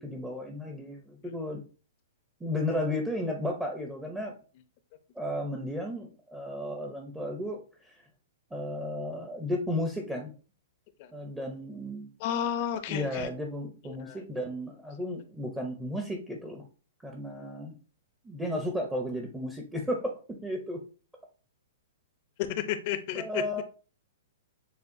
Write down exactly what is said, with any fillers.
dibawain lagi. Tapi kalau denger lagu itu ingat bapak gitu, karena uh, mendiang uh, orang tua aku uh, dia pemusik kan, uh, dan oh, okay, ya okay. dia pemusik dan aku bukan pemusik gitu loh, karena dia nggak suka kalau aku jadi pemusik gitu. gitu. uh,